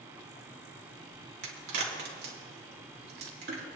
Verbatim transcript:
(no speech)